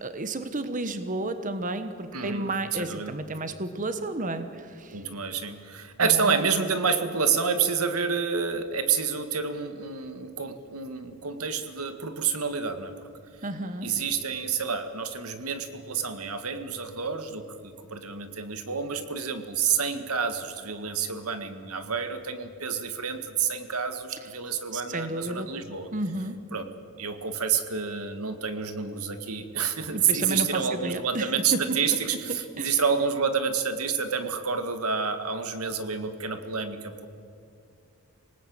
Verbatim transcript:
E sobretudo Lisboa também, porque tem Uhum, mais, sem assim, dúvida. também tem mais população, não é? Muito mais, sim. A questão é, mesmo tendo mais população, é preciso haver, eh, é preciso ter um, um, con- um contexto de proporcionalidade, não é? Porque Aham. existem, sei lá, nós temos menos população em Aveiro, nos arredores, do que comparativamente em Lisboa, mas, por exemplo, cem casos de violência urbana em Aveiro têm um peso diferente de cem casos de violência Sem urbana na zona dúvida. de Lisboa. Uhum. Pronto, eu confesso que não tenho os números aqui. E depois Se também não existiram faço alguns ideia. levantamentos estatísticos, existiram alguns levantamentos estatísticos, até me recordo de há, há uns meses houve uma pequena polémica